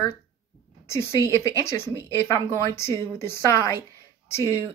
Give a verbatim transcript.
to see if it interests me, if I'm going to decide to